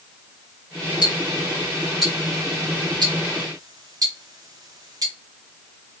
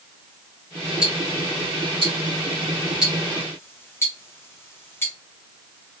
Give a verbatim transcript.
(no speech)